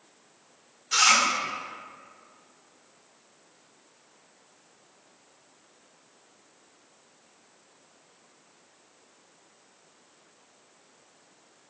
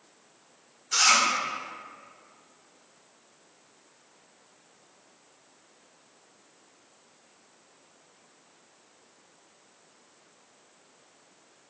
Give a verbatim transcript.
(no speech)